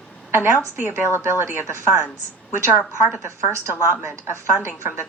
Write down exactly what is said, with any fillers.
Announce the availability of the funds, which are a part of the first allotment of funding from the